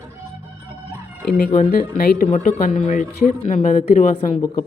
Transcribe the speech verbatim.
இன்றைக்கி வந்து நைட்டு மட்டும் கண்ணு முழித்து நம்ம அந்த திருவாசகம் புக்கை